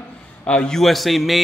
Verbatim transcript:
Uh, U S A made.